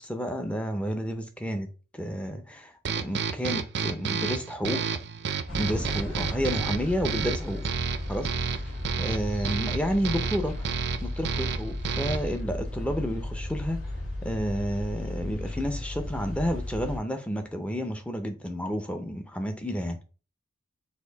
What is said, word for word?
بُص بقى ده فيولا ديفيس كانت م كانت مدرسة حقوق، مدرسة حقوق آه، هي محامية وبتدرس حقوق خلاص، آمم يعني دكتورة، دكتورة في كلية حقوق، فال الطلاب اللي بيخشوا لها آآ بيبقى في ناس الشاطرة عندها بتشغّلهم عندها في المكتب، وهي مشهورة جدًا معروفة ومحامية تقيلة يعني.